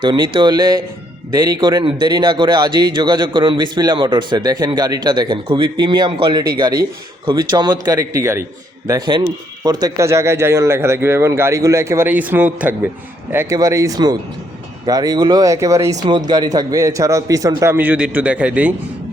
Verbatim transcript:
তো নিতে হলে দেরি করেন দেরি না করে আজই যোগাযোগ করুন বিসমিল্লাহ মোটরসে। দেখেন গাড়িটা দেখেন, খুবই প্রিমিয়াম কোয়ালিটি গাড়ি, খুবই চমৎকার একটি গাড়ি। দেখেন প্রত্যেকটা জায়গায় জায়ন লেখা থাকবে এবং গাড়িগুলো একেবারে স্মুথ থাকবে, একেবারে স্মুথ গাড়িগুলো একেবারে স্মুথ গাড়ি থাকবে। এছাড়াও পিছনটা আমি যদি একটু দেখাই দিই,